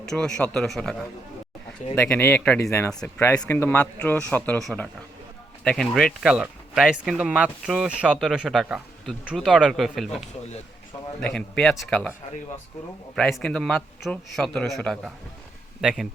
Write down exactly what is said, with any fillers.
মাত্র সতেরোশো টাকা। দেখেন এই একটা ডিজাইন আছে, প্রাইস কিন্তু মাত্র সতেরোশো টাকা। দেখেন রেড কালার, প্রাইস কিন্তু মাত্র সতেরোশো টাকা। তো দ্রুত অর্ডার করে ফেলবেন। দেখেন পেঁয়াজ কালার, প্রাইস কিন্তু মাত্র সতেরোশো টাকা। দেখেন